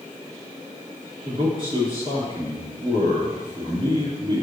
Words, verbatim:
The books of Saki were, for me at least,